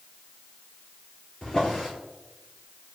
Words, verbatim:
(no speech)